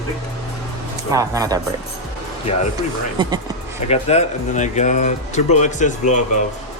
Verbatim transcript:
Ah, they're not that bright. Yeah, they're pretty bright. I got that, and then I got Turbo X S blowout valve.